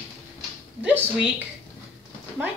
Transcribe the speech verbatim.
This week, my